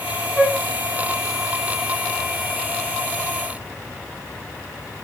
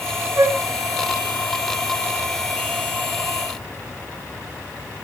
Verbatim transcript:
(no speech)